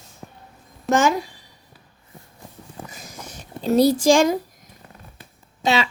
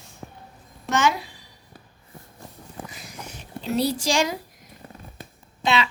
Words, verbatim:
এবার নিচের